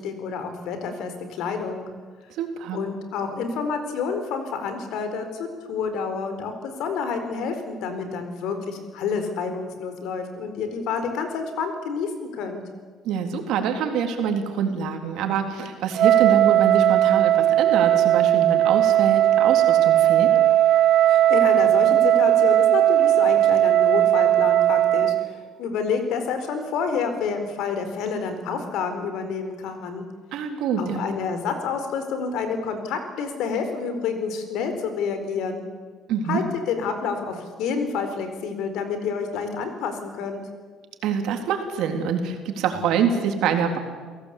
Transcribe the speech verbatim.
Stick oder auch wetterfeste Kleidung. Super. Und auch Informationen vom Veranstalter zur Tourdauer und auch Besonderheiten helfen, damit dann wirklich alles reibungslos läuft und ihr die Wale ganz entspannt genießen könnt. Ja, super. Dann haben wir ja schon mal die Grundlagen. Aber was hilft denn dann wohl, wenn sich spontan etwas ändert? Zum Beispiel jemand ausfällt, die Ausrüstung fehlt? In einer solchen Situation ist natürlich so ein kleiner Notfallplan praktisch. Überlegt deshalb schon vorher, wer im Fall der Fälle dann Aufgaben übernehmen kann. Ah, gut, Auch ja. eine Ersatzausrüstung und eine Kontaktliste helfen übrigens, schnell zu reagieren. Mhm. Haltet den Ablauf auf jeden Fall flexibel, damit ihr euch leicht anpassen könnt. Also das macht Sinn. Und gibt es auch Rollen, die sich bei einer